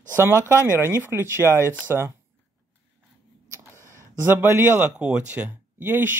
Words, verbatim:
Сама камера не включается. Заболела Котя. Я еще